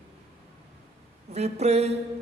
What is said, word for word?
We pray